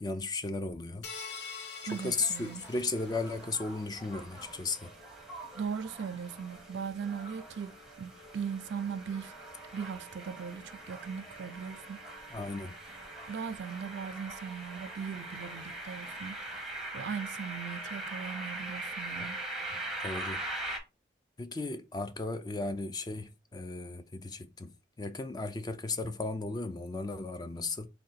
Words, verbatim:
yanlış bir şeyler oluyor. Çok da sü- süreçle de bir alakası olduğunu düşünmüyorum açıkçası. Doğru söylüyorsun. Bazen oluyor ki bir insanla bir bir haftada böyle çok yakınlık kurabiliyorsun. Aynen. Bazen de bazı insanlarla bir yıl bile birlikte olsun ve aynı samimiyeti yakalayamayabiliyorsun yani. Doğru. Peki arkada yani şey eee ne diyecektim? Yakın erkek arkadaşları falan da oluyor mu? Onlarla da aran nasıl?